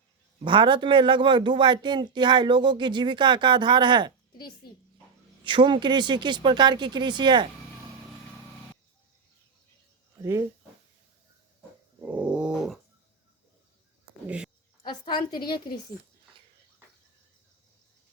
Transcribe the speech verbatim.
भारत में लगभग दो बाई तीन तिहाई लोगों की जीविका का आधार है कृषि। क्षुम कृषि किस प्रकार की कृषि है? अरे ओ स्थानांतरीय कृषि।